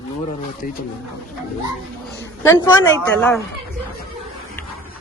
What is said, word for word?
ನೂರ ಅರವತ್ತೈದು. ನನ್ನ ಫೋನ್ ಐತಲ್ಲ.